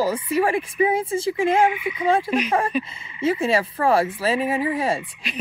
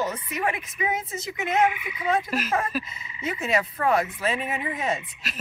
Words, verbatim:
See what experiences you can have if you come out to the park? You can have frogs landing on your heads.